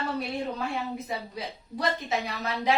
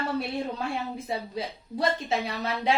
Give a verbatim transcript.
memilih rumah yang bisa buat kita nyaman dan